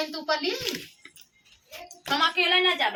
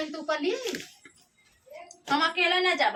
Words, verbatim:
तू कर ली हम अकेला ना जा